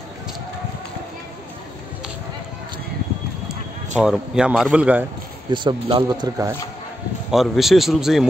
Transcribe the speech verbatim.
और यहाँ मार्बल का है, ये सब लाल पत्थर का है। और विशेष रूप से ये